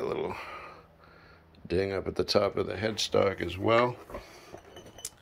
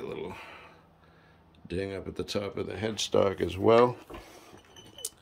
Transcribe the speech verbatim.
A little ding up at the top of the headstock as well.